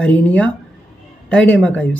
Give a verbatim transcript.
एरिनिया टाइडेमा का यूज